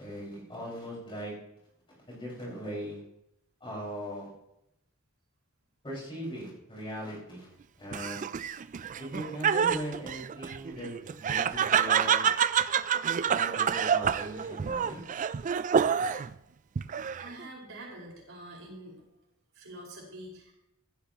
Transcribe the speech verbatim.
a almost like a different way of perceiving reality. And if you never learn anything, then maybe you learn how to go about anything in life. I have dabbled uh, in philosophy